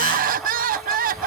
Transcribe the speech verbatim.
(no speech)